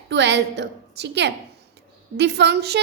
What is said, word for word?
Twelfth तक, ठीक है। The function